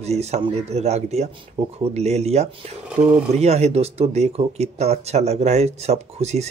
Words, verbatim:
जी सामने रख दिया, वो खुद ले लिया। तो बढ़िया है दोस्तों, देखो कितना अच्छा लग रहा है, सब खुशी से